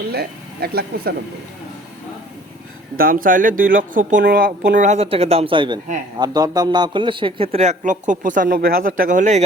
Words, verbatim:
করলে এক লাখ পঁচানব্বই, দাম চাইলে দুই লক্ষ পনেরো পনেরো হাজার টাকা দাম চাইবেন, আর দরদাম না করলে সেক্ষেত্রে এক লক্ষ পঁচানব্বই হাজার টাকা হলে